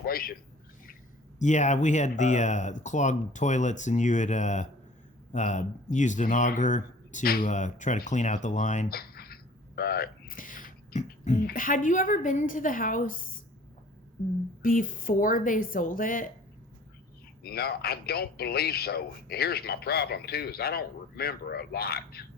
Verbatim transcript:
situation. Yeah, we had the uh, clogged toilets, and you had uh, uh, used an auger to uh, try to clean out the line. All right. Had you ever been to the house before they sold it? No, I don't believe so. Here's my problem too: is I don't remember a lot.